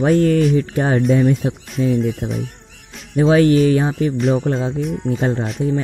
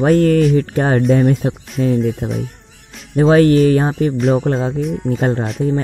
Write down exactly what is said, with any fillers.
भाई ये हिट क्या डैमेज तक नहीं देता भाई। देखो भाई ये यहाँ पे ब्लॉक लगा के निकल रहा था कि मैं